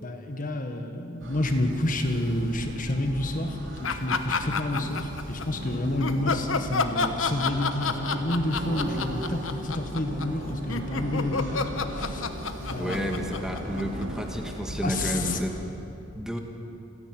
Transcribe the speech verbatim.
Bah, gars, euh, moi je me couche, euh, je, je suis un mec du soir, je me couche très tard le soir, et je pense que vraiment le mot, ça, ça, ça vient de nombre de fois où je tape un petit orteil dans le mur parce que j'ai pas envie de... Ouais, mais c'est pas le plus pratique, je pense qu'il y en a quand même.